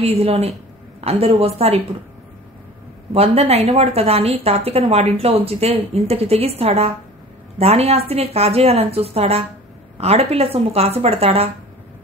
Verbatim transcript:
వీధిలోనే అందరూ వస్తారు. ఇప్పుడు వందన్ అయినవాడు కదా అని తాత్వికను వాడింట్లో ఉంచితే ఇంతటి తెగిస్తాడా? దాని ఆస్తిని కాజేయాలని చూస్తాడా? ఆడపిల్ల సొమ్ము కాసిపడతాడా?